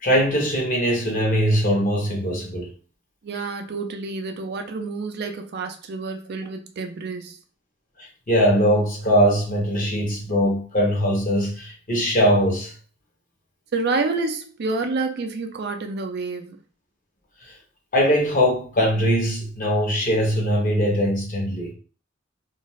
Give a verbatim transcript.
Trying to swim in a tsunami is almost impossible. Yeah, totally. That water moves like a fast river filled with debris. Yeah, logs, cars, metal sheets, broken houses, it showers. Survival is pure luck if you caught in the wave. I like how countries now share tsunami data instantly.